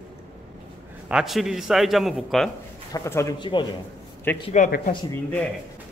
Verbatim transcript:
아치리지 사이즈 한번 볼까요? 잠깐 저 좀 찍어줘. 제 키가 백팔십이인데